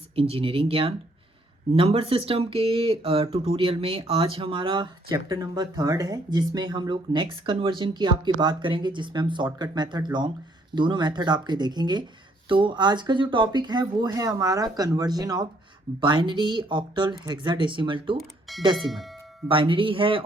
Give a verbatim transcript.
Engineering ज्ञान number system के tutorial में आज हमारा चैप्टर नंबर थर्ड है, जिसमें हम लोग नेक्स्ट कन्वर्जन की आपकी बात करेंगे, जिसमें हम शॉर्टकट मेथड, लॉन्ग दोनों मेथड आपके देखेंगे। तो आज का जो टॉपिक है वो है हमारा conversion of binary, octal, hexadecimal to decimal. Binary है